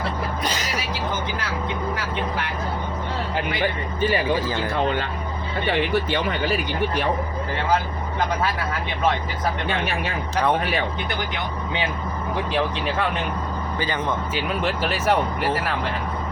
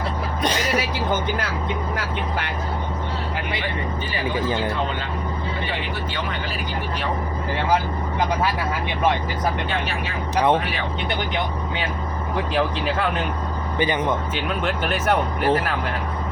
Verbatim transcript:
ไม่ได้กินของกินน้ำกินน้ำกินปลาอันนี้ที่แรกก็ว่าจะกินข้าวละถ้าเจ้าเห็นก๋วยเตี๋ยวมาก็เลยได้กินก๋วยเตี๋ยวแสดงว่ารับประทานอาหารเรียบร้อยเสร็จสับเรียบร้อยย่างย่างเอาให้แล้วกินแต่ก๋วยเตี๋ยวแม่นก๋วยเตี๋ยวกินแต่ข้าวนึงเป็นยังบ่เส้นมันเบิดก็เลยเศร้าเลยแต่น้ำไปหัน